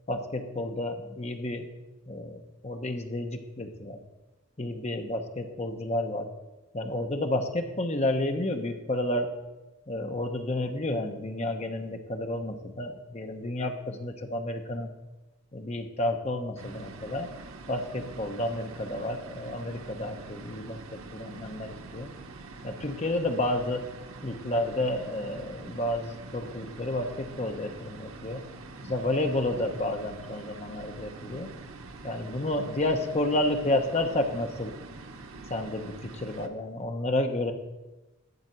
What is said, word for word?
basketbolda iyi bir e, orada izleyici kitlesi var. İyi bir basketbolcular var. Yani orada da basketbol ilerleyebiliyor. Büyük paralar e, orada dönebiliyor. Yani dünya genelinde kadar olmasa da diyelim Dünya Kupası'nda çok Amerika'nın e, bir iddiası olmasa da mesela basketbolda Amerika'da var. E, Amerika'da artık iyi basketbol oynayanlar istiyor. Yani Türkiye'de de bazı liglerde e, bazı spor kulüpleri basketbolda yatırım yapıyor. Mesela voleybola da bazen son zamanlarda yapılıyor. Yani bunu diğer sporlarla kıyaslarsak nasıl sende bir fikir var? Yani onlara göre